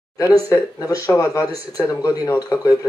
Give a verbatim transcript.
Danas se navršava dvadeset sedam godina od kako je